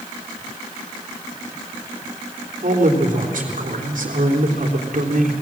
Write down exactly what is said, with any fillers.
All of the Vox recordings are in the public domain.